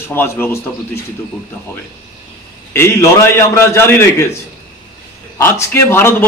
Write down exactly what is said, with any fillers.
সমাজ ব্যবস্থা প্রতিষ্ঠিত করতে হবে। এই লড়াই আমরা জারি রেখেছি। আজকে ভারত